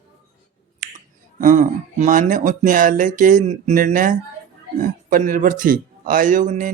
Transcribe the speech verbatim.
अ, माननीय उच्च न्यायालय के निर्णय अ, पर निर्भर थी। आयोग ने